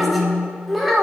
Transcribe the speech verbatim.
Now